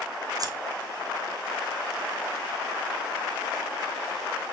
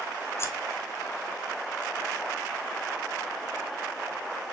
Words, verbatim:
(no speech)